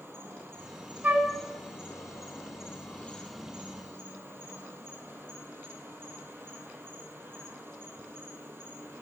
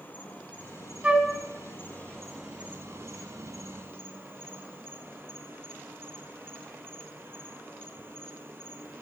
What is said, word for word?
(no speech)